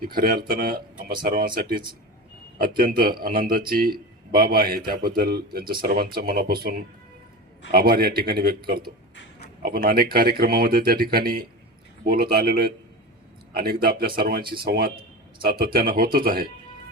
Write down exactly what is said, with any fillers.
ही खऱ्या अर्थानं आम्हा सर्वांसाठीच अत्यंत आनंदाची बाब आहे। त्याबद्दल त्यांचं सर्वांचं मनापासून आभार या ठिकाणी व्यक्त करतो। आपण अनेक कार्यक्रमामध्ये त्या ठिकाणी बोलत आलेलो आहेत, अनेकदा आपल्या सर्वांशी संवाद सातत्यानं होतच आहे।